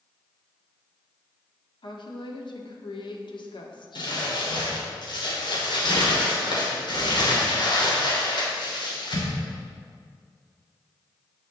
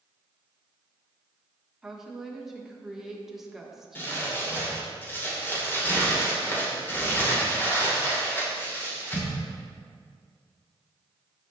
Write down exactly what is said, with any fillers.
Calculated to create disgust.